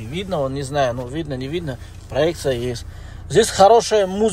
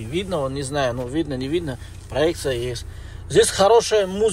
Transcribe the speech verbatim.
Видно, он, не знаю, ну видно, не видно, проекция есть. Здесь хорошая музыка.